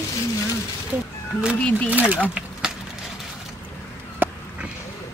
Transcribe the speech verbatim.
Blue D D hello.